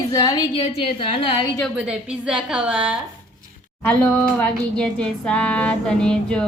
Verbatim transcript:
આવી ગયો છે તો હાલો આવી જાઓ બધા પિઝા ખાવા. હાલો વાગી ગયા છે સાત અને જો